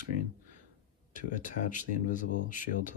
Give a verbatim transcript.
screen to attach the invisible shield to